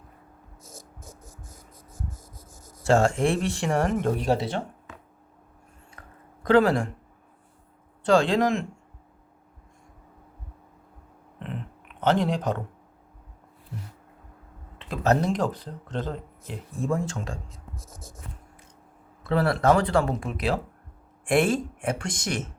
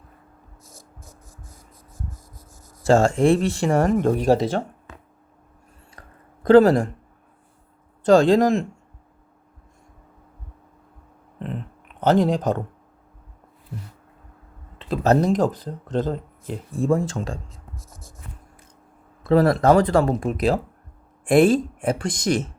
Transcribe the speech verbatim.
자, A, B, C는 여기가 되죠? 그러면은 자, 얘는 음, 아니네, 바로. 음, 어떻게 맞는 게 없어요. 그래서 예, 이 번이 정답이에요. 그러면은 나머지도 한번 볼게요. A, F, C.